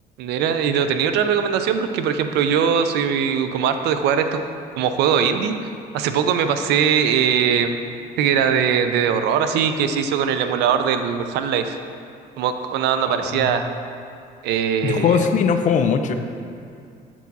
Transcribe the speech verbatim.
Mira, y no tenía otra recomendación porque, por ejemplo, yo soy como harto de jugar estos como juegos indie. Hace poco me pasé, eh, este que era de, de horror, así que se hizo con el emulador del Half-Life. Como una onda parecía. De juegos Eh, indie no juego mucho.